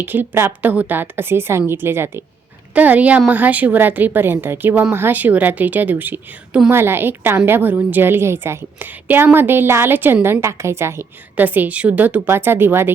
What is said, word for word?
देखील प्राप्त होतात असे सांगितले जाते। तर या महाशिवरात्रीपर्यंत किंवा महाशिवरात्रीच्या दिवशी तुम्हाला एक तांब्या भरून जल घ्यायचा आहे, त्यामध्ये लाल चंदन टाकायचं आहे, तसे शुद्ध तुपाचा दिवा